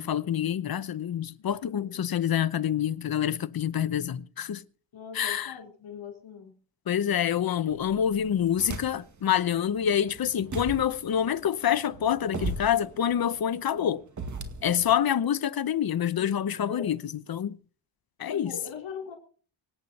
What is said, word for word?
falo com ninguém, graças a Deus. Não suporto com socializar em academia, que a galera fica pedindo pra revezar. Nossa, sério, também não gosto não. Pois é, eu amo, amo ouvir música, malhando, e aí, tipo assim, põe o meu. No momento que eu fecho a porta daqui de casa, põe o meu fone e acabou. É só a minha música e a academia, meus dois hobbies favoritos. Então, é Tipo, isso. eu já não